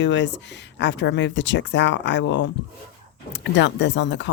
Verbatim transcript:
do is after I move the chicks out, I will dump this on the